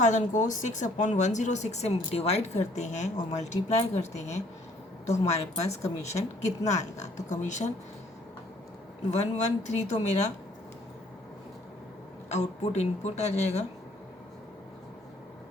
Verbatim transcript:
उत्पादन को six upon one zero six से डिवाइड करते हैं और मल्टीप्लाई करते हैं तो हमारे पास कमीशन कितना आएगा। तो कमीशन वन वन थ्री तो मेरा आउटपुट इनपुट आ जाएगा